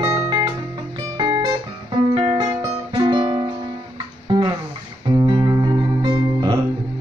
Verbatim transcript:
(no speech)